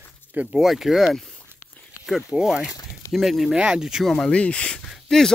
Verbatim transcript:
Good boy, good. Good boy. You make me mad, you chew on my leash. These